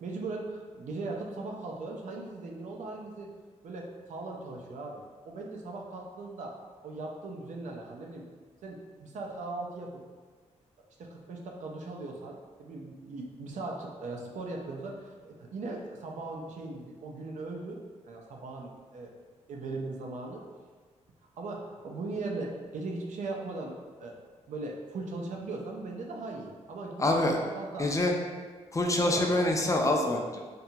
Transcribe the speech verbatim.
Mecburen gece yatıp sabah kalkıyorlar. Hangisi zengin oldu, hangisi böyle sağlam çalışıyor abi. O bence sabah kalktığında o yaptığın düzenle alakalı. Ne bileyim sen bir saat kahvaltı yapıp işte kırk beş dakika duş alıyorsan, ne bileyim bir saat e, spor yapıyorsan yine sabahın şeyin, o gününü öldü. Yani sabahın e, ebelimin zamanı. Ama bunun yerine gece hiçbir şey yapmadan e, böyle full çalışabiliyorsan bence daha iyi. Ama abi gece full çalışabilen insan az mı?